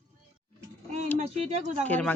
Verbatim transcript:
Firma